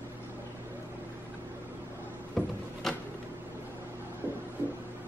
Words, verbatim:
(no speech)